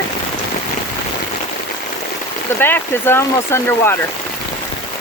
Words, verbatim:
The back is almost underwater.